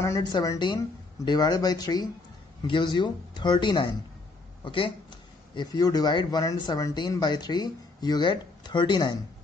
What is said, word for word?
one hundred seventeen divided by three gives you thirty-nine. Okay, if you divide one hundred seventeen by three, you get thirty-nine.